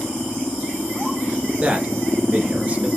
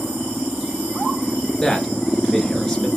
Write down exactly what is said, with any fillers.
That made Harris smith.